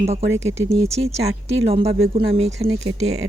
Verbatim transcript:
লম্বা করে কেটে নিয়েছি। চারটি লম্বা বেগুন আমি এখানে কেটে